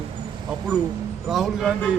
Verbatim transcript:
అప్పుడు రాహుల్ గాంధీ